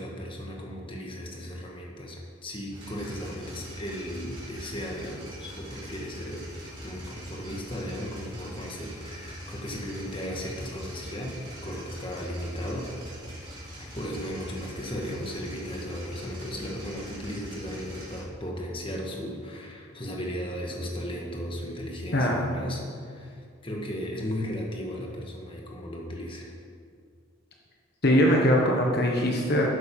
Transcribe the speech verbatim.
la persona cómo utiliza estas herramientas. Si con estas herramientas él desea, digamos, o prefiere ser un conformista, ya no conformarse, porque simplemente haga ciertas cosas ya, con lo que está limitado, pues no hay mucho más que hacer, digamos, se elimina a la persona, pero si la persona utiliza estas herramientas para potenciar su, sus habilidades, sus talentos, su inteligencia y demás, creo que es muy relativo a la persona y cómo lo utilice. Sí, yo me quedo con lo que dijiste.